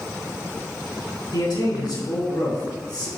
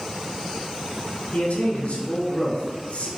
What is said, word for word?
He attained his full growth